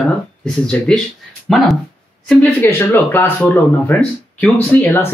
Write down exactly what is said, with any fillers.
This is Jagadish. మనం simplification లో class four లో ఉన్నాం ఫ్రెండ్స్. క్యూబ్స్ ని ఎలా